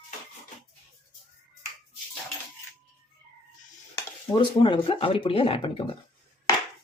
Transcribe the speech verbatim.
ஒரு ஸ்பூன் அளவுக்கு அவரி பொடியை ஆட் பண்ணிக்கோங்க.